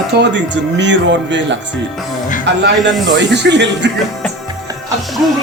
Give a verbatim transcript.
Toding to Miron Velaxi. A line and noise.